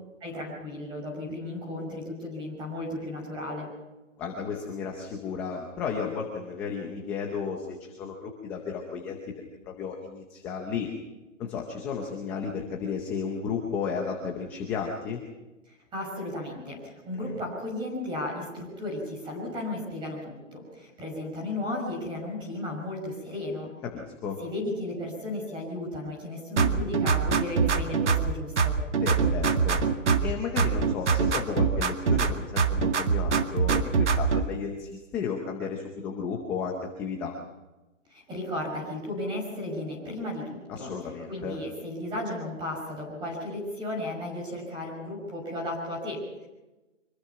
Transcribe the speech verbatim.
Stai tranquillo, dopo i primi incontri tutto diventa molto più naturale. Guarda, questo mi rassicura, però io a volte magari mi chiedo se ci sono gruppi davvero accoglienti perché proprio inizia lì. Non so, ci sono segnali per capire se un gruppo è adatto ai principianti? Assolutamente. Un gruppo accogliente ha istruttori che salutano e spiegano tutto, presentano i nuovi e creano un clima molto sereno. Se Capisco. vedi che le persone si aiutano e che nessuno giudica, vuol dire che sei nel posto giusto. Perfetto. E magari non so, se dopo qualche lezione non mi sento molto a mio agio, in quel caso è meglio insistere o cambiare subito gruppo o anche attività? Ricorda che il tuo benessere viene prima di tutto, Assolutamente. quindi se il disagio non passa dopo qualche lezione è meglio cercare un gruppo più adatto a te.